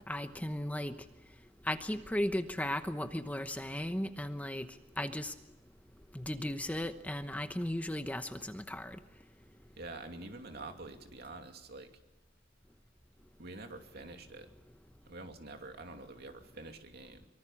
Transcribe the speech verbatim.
I can like, I keep pretty good track of what people are saying, and like, I just deduce it, and I can usually guess what's in the card. Yeah, I mean, even Monopoly, to be honest, like, we never finished it. We almost never, I don't know that we ever finished a game.